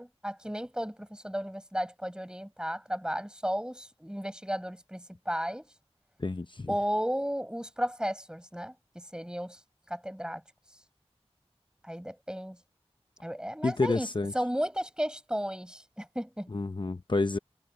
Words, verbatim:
Aqui nem todo professor da universidade pode orientar trabalho, só os investigadores principais. Entendi. Ou os professors, né? Que seriam os catedráticos. Aí depende. É, é, mas é isso, são muitas questões. Uhum, pois é.